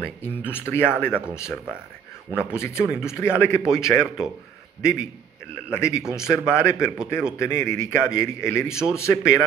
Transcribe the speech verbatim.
industriale da conservare, una posizione industriale che poi certo devi, la devi conservare per poter ottenere i ricavi e le risorse per